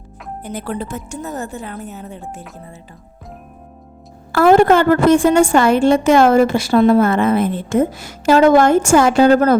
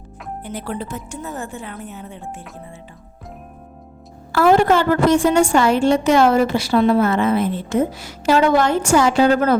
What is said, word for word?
എന്നെക്കൊണ്ട് പറ്റുന്ന വിധത്തിലാണ് ഞാനത് എടുത്തിരിക്കുന്നത് കേട്ടോ. ആ ഒരു കാർഡ്ബോർഡ് പീസിൻ്റെ സൈഡിലത്തെ ആ ഒരു പ്രശ്നം ഒന്ന് മാറാൻ വേണ്ടിയിട്ട് ഞാൻ അവിടെ വൈറ്റ് സാറ്റിൻ റിബൺ